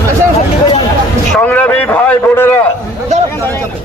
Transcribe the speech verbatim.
সংগ্রামী ভাই বোনেরা,